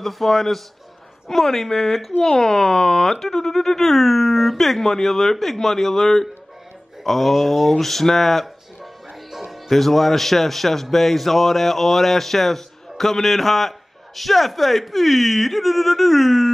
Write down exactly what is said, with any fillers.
The finest money man Quan. Big money alert, big money alert. Oh snap. There's a lot of chefs, chefs bays, all that, all that chefs coming in hot. Chef A P.